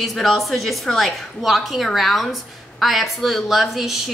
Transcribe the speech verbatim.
but also just for like walking around. I absolutely love these shoes.